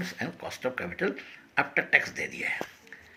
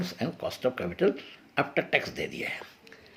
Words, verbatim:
And cost of capital after tax दे दिया है।